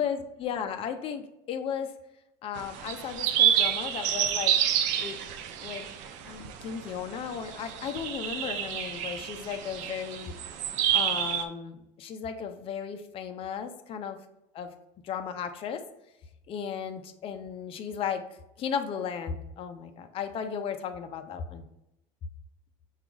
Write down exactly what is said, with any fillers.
was, yeah, I think it was. Um, I saw this K drama that was like with, with Kim Hyuna, or I, I don't remember her name, but she's like a very um she's like a very famous kind of of drama actress, and and she's like King of the Land. Oh my god, I thought you were talking about that one.